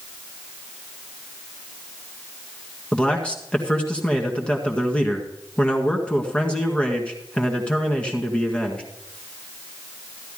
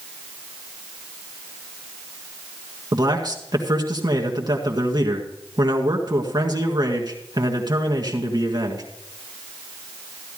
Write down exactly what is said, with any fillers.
The blacks, at first dismayed at the death of their leader, were now worked to a frenzy of rage and a determination to be avenged.